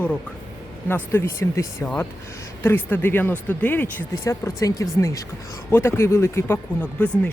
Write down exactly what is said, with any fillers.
сорок на сто вісімдесят, триста дев'яносто дев'ять, шістдесят відсотків знижка. Отакий великий пакунок без знижки.